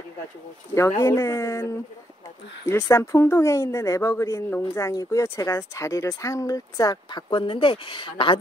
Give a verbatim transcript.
여기는 일산 풍동에 있는 에버그린 농장이고요. 제가 자리를 살짝 바꿨는데